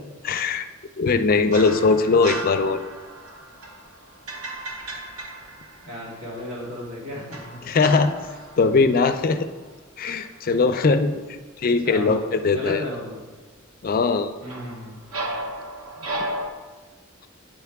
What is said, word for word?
नहीं मतलब सोच लो एक बार और। क्या क्या होगा तो क्या तो भी ना चलो ठीक है, अच्छा लॉक कर देते गलत हैं। है वो तो। हाँ। हम्म हम्म, हम्म।